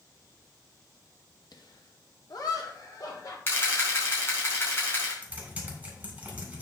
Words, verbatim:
(no speech)